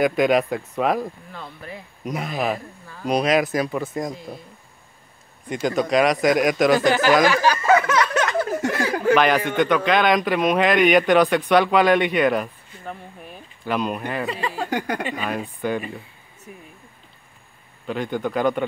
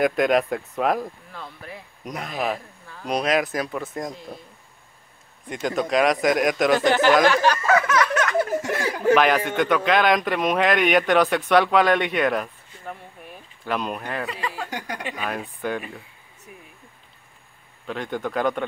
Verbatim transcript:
¿Heterosexual? No, hombre. Nada. Mujer, no. Mujer cien por ciento. Sí. Si te tocara ser heterosexual... Vaya, si te tocara entre mujer y heterosexual, ¿cuál eligieras? La mujer. La mujer. Sí. Ah, ¿en serio? Sí. Pero si te tocara otra...